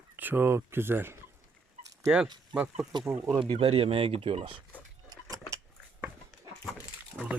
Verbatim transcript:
Çok güzel. Gel. Bak bak bak. Orada biber yemeye gidiyorlar. Orada